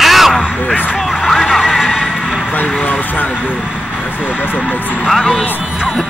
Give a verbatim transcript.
Ow! Funny what I was trying to do. That's what, that's what makes it worse.